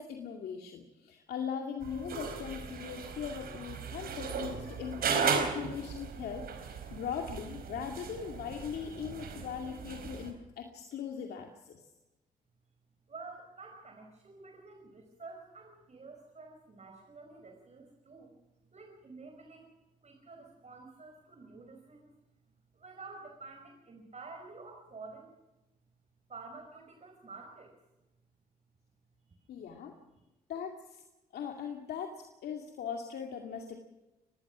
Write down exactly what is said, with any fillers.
innovation, allowing new responsibilities, therapies, and techniques to improve population health broadly rather than widely inequality to in- exclusive access. Well, that connection between research and care strengths nationally resilience too, like enabling quicker responses to new diseases without depending entirely on foreign pharmaceuticals markets. Yeah, that's uh, and that is foster domestic